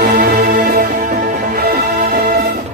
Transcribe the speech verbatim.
(no speech)